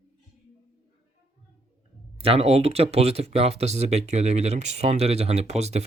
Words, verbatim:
Yani oldukça pozitif bir hafta sizi bekliyor diyebilirim. Son derece hani pozitif